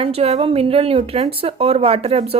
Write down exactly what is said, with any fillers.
जो है वो मिनरल न्यूट्रिएंट्स और वाटर एब्जॉर्ब